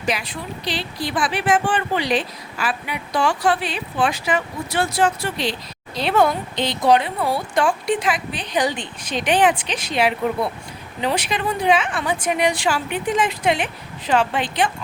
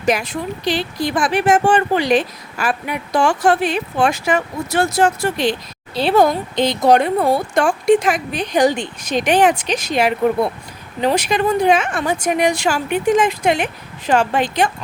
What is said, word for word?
বেসনকে কিভাবে ব্যবহার করলে আপনার ত্বক হবে ফর্সা, উজ্জ্বল, চকচকে এবং এই গরমেও ত্বকটি থাকবে হেলদি, সেটাই আজকে শেয়ার করব। নমস্কার বন্ধুরা, আমার চ্যানেল সমৃদ্ধি লাইফস্টাইলে সবাইকে